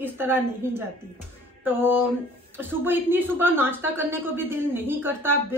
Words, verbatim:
इस तरह नहीं जाती। तो सुबह इतनी सुबह नाश्ता करने को भी दिल नहीं करता।